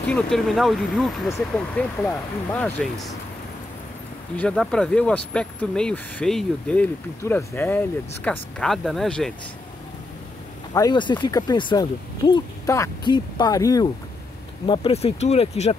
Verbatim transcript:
Aqui no terminal Iririú, que você contempla imagens e já dá para ver o aspecto meio feio dele, pintura velha, descascada, né, gente? Aí você fica pensando, puta que pariu, uma prefeitura que já